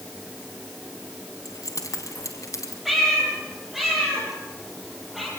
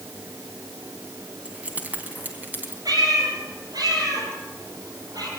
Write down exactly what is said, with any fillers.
(no speech)